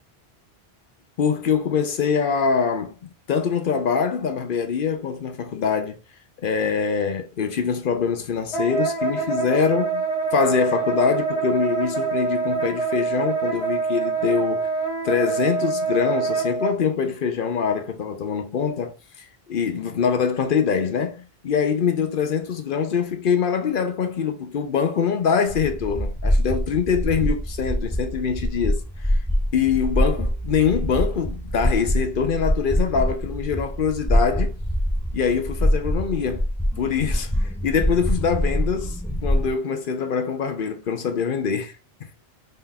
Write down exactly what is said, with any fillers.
Porque eu comecei a, tanto no trabalho da barbearia quanto na faculdade, é, eu tive uns problemas financeiros que me fizeram fazer a faculdade, porque eu me, me surpreendi com o pé de feijão, quando eu vi que ele deu trezentos grãos, assim, eu plantei um pé de feijão na área que eu estava tomando conta, e na verdade plantei dez, né? E aí ele me deu trezentos grãos e eu fiquei maravilhado com aquilo, porque o banco não dá esse retorno. Acho que deu trinta e três mil por cento em cento e vinte dias. E o banco, nenhum banco dá esse retorno e a natureza dava. Aquilo me gerou uma curiosidade e aí eu fui fazer agronomia, por isso. E depois eu fui estudar vendas quando eu comecei a trabalhar como barbeiro, porque eu não sabia vender.